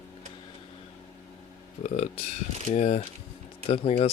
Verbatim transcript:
But yeah, definitely got